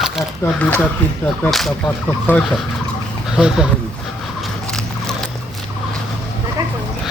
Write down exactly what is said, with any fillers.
একটা দুইটা তিনটা চারটা পাঁচটা ছয়টা ছয়টা হরিণ